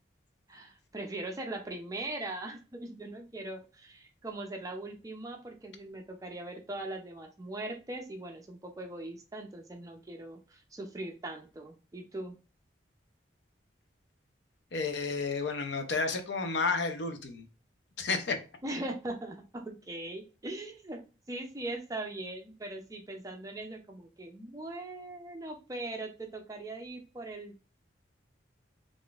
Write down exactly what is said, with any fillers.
Prefiero ser la primera. Yo no quiero como ser la última porque pues, me tocaría ver todas las demás muertes y bueno, es un poco egoísta, entonces no quiero sufrir tanto. ¿Y tú? Eh, bueno, me gustaría ser como más el último. Ok. Sí, sí, está bien, pero sí, pensando en eso, como que, bueno, pero te tocaría ir por el